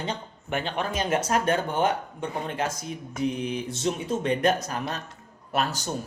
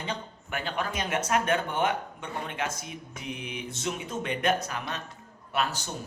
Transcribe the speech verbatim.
banyak banyak orang yang nggak sadar bahwa berkomunikasi di Zoom itu beda sama langsung.